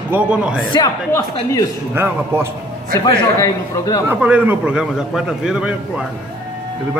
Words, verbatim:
Igual gonorreia. Você aposta nisso? Não, aposto. Você vai jogar aí no programa? Eu falei no meu programa, já quarta-feira vai pro ar. Ele vai